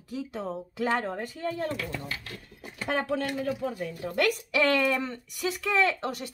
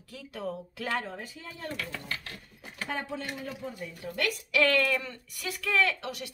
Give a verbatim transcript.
Quito, claro, a ver si hay alguno para ponérmelo por dentro. ¿Veis? Eh, si es que os